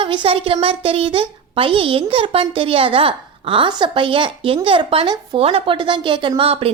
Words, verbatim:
விசாரிக்கிற மாதிரி தெரியுது. பையன் எங்கே இருப்பான்னு தெரியாதா? ஆசை பையன் எங்கே இருப்பான்னு ஃபோனை போட்டு தான் கேட்கணுமா அப்படின்னு